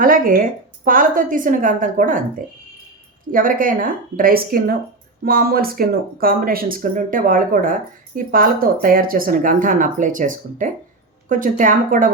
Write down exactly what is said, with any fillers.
అలాగే పాలతో తీసిన గంధం కూడా అంతే. ఎవరికైనా డ్రై స్కిన్, మామూలు స్కిన్, కాంబినేషన్ స్కిన్ ఉంటే వాళ్ళు కూడా ఈ పాలతో తయారు చేసిన గంధాన్ని అప్లై చేసుకుంటే కొంచెం తేమ కూడా